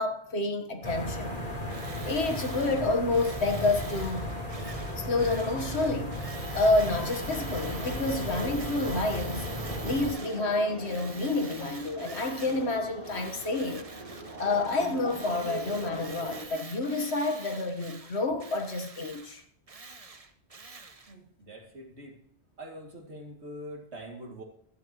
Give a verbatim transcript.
Stop paying attention. Age would almost beg us to slow down emotionally, uh, not just physically, because running through life leaves behind, you know, meaning behind you. And I can imagine time saying, uh, I move forward no matter what, but you decide whether you grow or just age. That hit deep. I also think uh, time would work.